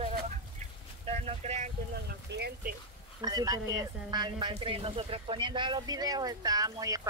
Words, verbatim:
Pero, pero no crean que uno no siente. Además, sí, que, además que nosotros poniendo los videos estábamos